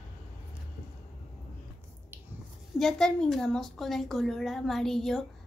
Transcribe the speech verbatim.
Ya terminamos con el color amarillo